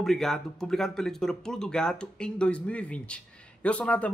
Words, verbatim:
Obrigado, publicado pela editora Pulo do Gato em dois mil e vinte. Eu sou Nathan